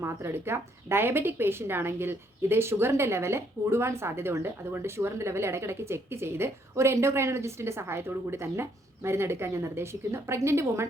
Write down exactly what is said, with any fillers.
മാത്രം എടുക്കുക. Diabetic patient ആണെങ്കിൽ ഇത് ഷുഗറിൻ്റെ ലെവൽ കൂടുവാൻ സാധ്യതയുണ്ട്. അതുകൊണ്ട് ഷുഗറിൻ്റെ ലെവൽ ഇടയ്ക്കിടയ്ക്ക് ചെക്ക് ചെയ്ത് ഒരു എൻഡോക്രൈനോളജിസ്റ്റിൻ്റെ സഹായത്തോടു കൂടി തന്നെ മരുന്നെടുക്കാൻ ഞാൻ നിർദ്ദേശിക്കുന്നു. Pregnant woman